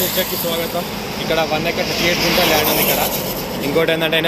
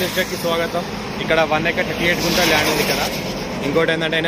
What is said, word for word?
కి స్వాగతం. ఇక్కడ వన్ ఎకర్ థర్టీ ఎయిట్ గుంట ల్యాండ్ ఉంది. ఇక్కడ ఇంకోటి ఏంటంటే